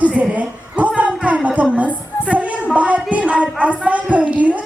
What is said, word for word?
üzere Kozan Kaymakamımız Sayın Bahattin Alp Arslanköylü'yü